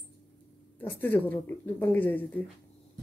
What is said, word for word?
Aste jo koro, panggil jadi.